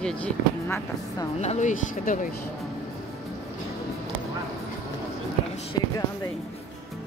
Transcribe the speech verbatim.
Dia de natação, né, Luiz? Cadê o Luiz? Estamos chegando aí.